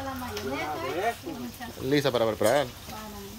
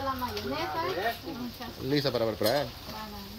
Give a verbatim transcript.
La mayonesa. ¿Lisa para preparar? Para.